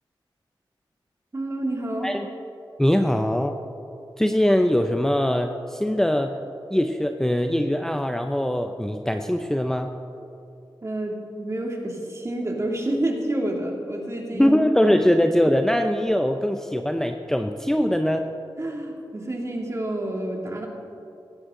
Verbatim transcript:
Hello，你好。你好，最近有什么新的业余呃业余爱好，然后你感兴趣的吗？呃，没有什么新的，都是旧的。我最近，都是新的旧的，那你有更喜欢哪种旧的呢？我最近就打打